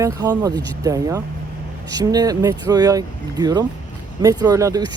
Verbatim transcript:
kalmadı cidden ya. Şimdi metroya gidiyorum. Metroyla da üç